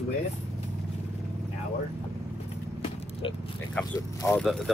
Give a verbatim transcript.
with our. It comes with all the, the